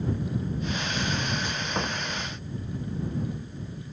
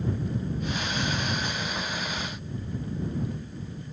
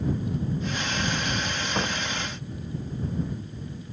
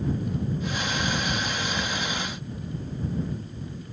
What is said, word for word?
(no speech)